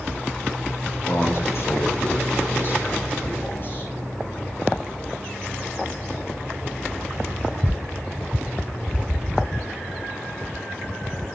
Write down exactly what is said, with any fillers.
on for yes.